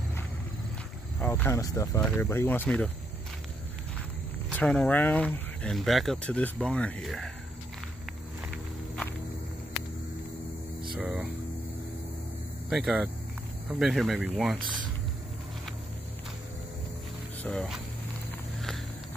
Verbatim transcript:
all kind of stuff out here, but he wants me to turn around and back up to this barn here. So I think I, I've been here maybe once. So